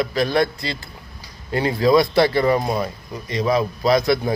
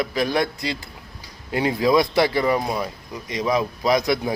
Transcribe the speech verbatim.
પહેલાં જ ચિત્ત એની વ્યવસ્થા કરવામાં હોય તો એવા ઉપવાસ જ ન